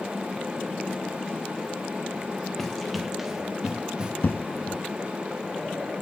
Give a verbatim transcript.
(no speech)